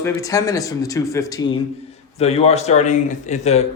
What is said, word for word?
maybe ten minutes from the two fifteen, though you are starting at the